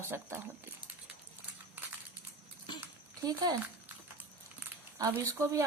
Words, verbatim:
आवश्यकता होती है। ठीक है, अब इसको भी